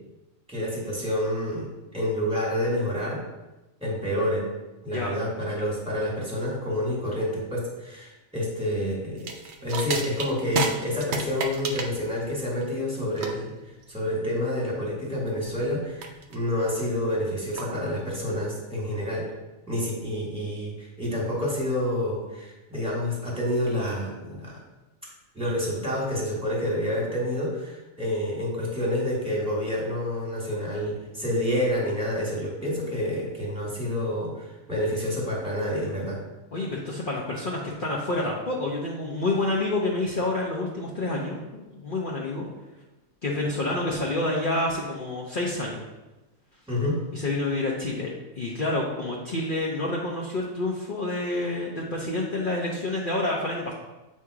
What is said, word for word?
que la situación, en lugar de mejorar, empeore, la Ya, verdad, para los, para las personas comunes y corrientes, pues, este, es decir, es como que esa presión internacional que se ha metido sobre el, sobre el tema de la política en Venezuela no ha sido beneficiosa para las personas en general, ni si- y, y, y tampoco ha sido, digamos, ha tenido la, la- los resultados que se supone que debería haber tenido eh, en cuestiones de que el gobierno nacional cediera ni nada de eso. Yo pienso que, que no ha sido beneficioso para, para nadie, en verdad. oye, pero entonces para las personas que están afuera tampoco. Yo tengo un muy buen amigo que me hice ahora en los últimos tres años, muy buen amigo, que es venezolano que salió de allá hace como seis años y Ujú. se vino a vivir a Chile. Y claro, como Chile no reconoció el triunfo de- del presidente en las elecciones de ahora, fue el año pasado.